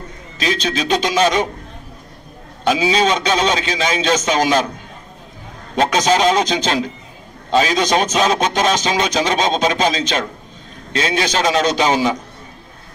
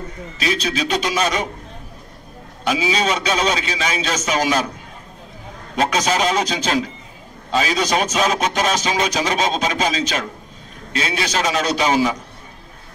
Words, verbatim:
తీర్చిదిద్దుతున్నారు. అన్ని వర్గాల వారికి న్యాయం చేస్తా ఉన్నారు. ఒక్కసారి ఆలోచించండి. ఐదు సంవత్సరాలు కొత్త రాష్ట్రంలో చంద్రబాబు పరిపాలించాడు. ఏం చేశాడని అడుగుతా ఉన్నా.